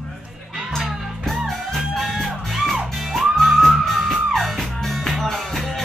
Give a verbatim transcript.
(no speech)